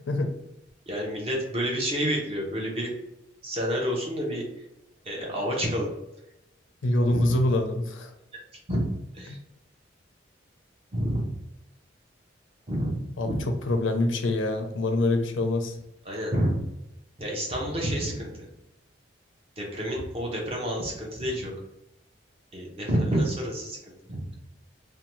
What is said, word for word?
Yani millet böyle bir şey bekliyor. Böyle bir senaryo olsun da bir e, ava çıkalım. Yolumuzu bulalım. Abi çok problemli bir şey ya. Umarım öyle bir şey olmaz. Aynen. Ya İstanbul'da şey sıkıntı. Depremin o deprem anı sıkıntı değil çok. E, depremden sonrası sıkıntı.